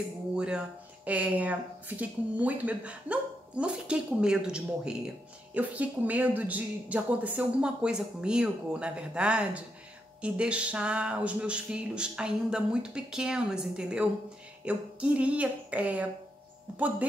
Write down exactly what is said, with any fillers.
segura, é, fiquei com muito medo. Não, não fiquei com medo de morrer, eu fiquei com medo de, de acontecer alguma coisa comigo, na verdade, e deixar os meus filhos ainda muito pequenos, entendeu? Eu queria é, poder